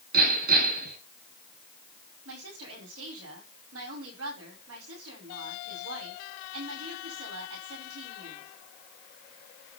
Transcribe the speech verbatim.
My sister Anastasia, my only brother, my sister-in-law, his wife, and my dear Priscilla at seventeen years.